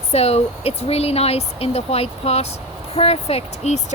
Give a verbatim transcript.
So it's really nice in the white pot. Perfect Easter